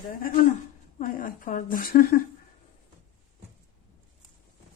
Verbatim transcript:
Ana, ay ay pardon.